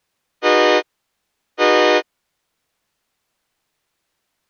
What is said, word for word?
(no speech)